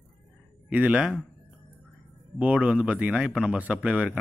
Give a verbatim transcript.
இதில் போர்டு வந்து பார்த்திங்கன்னா இப்போ நம்ம சப்ளை ஒயர்